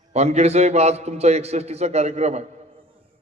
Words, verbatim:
वानखेडे साहेब, आज तुमचा एकसष्टीचा कार्यक्रम आहे.